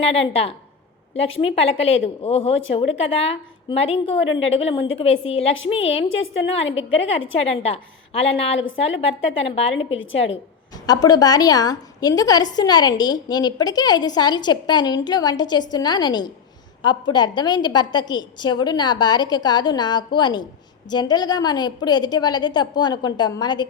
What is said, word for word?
అన్నాడంట. లక్ష్మి పలకలేదు. ఓహో చెవుడు కదా. మరింకో రెండు అడుగులు ముందుకు వేసి లక్ష్మి ఏం చేస్తున్నావు అని బిగ్గరగా అరిచాడంట. అలా నాలుగు సార్లు భర్త తన భార్యని పిలిచాడు. అప్పుడు భార్య, ఎందుకు అరుస్తున్నారండి? నేను ఇప్పటికే ఐదు సార్లు చెప్పాను ఇంట్లో వంట చేస్తున్నానని. అప్పుడు అర్థమైంది భర్తకి, చెవుడు నా భార్యకి కాదు నాకు అని. జనరల్గా మనం ఎప్పుడు ఎదుటి వాళ్ళదే తప్పు అనుకుంటాం. మనది